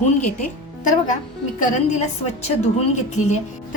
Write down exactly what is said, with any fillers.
धुवून घेते. तर बघा मी करंदीला स्वच्छ धुवून घेतलेली आहे.